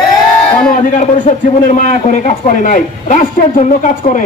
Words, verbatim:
গণ অধিকার পরিষদ জীবনের মায়া করে কাজ করে নাই, রাষ্ট্রের জন্য কাজ করে।